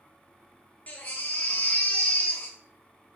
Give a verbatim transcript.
(no speech)